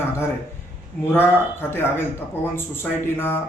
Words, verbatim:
આધારે મુરા ખાતે આવેલ તપોવન સોસાયટીના